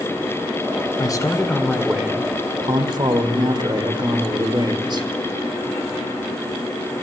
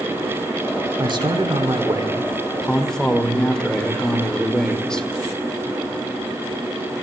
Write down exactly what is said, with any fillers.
I started on my way, prompt following after I had gone a little ways.